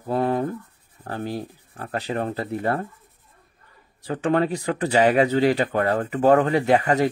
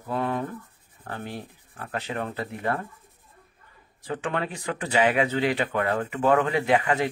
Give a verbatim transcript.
কম আমি আকাশের রংটা দিলাম। ছোট্ট মানে কি ছোট্ট জায়গা জুড়ে এটা করা, একটু বড় হলে দেখা যায়